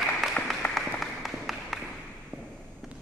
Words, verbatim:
(no speech)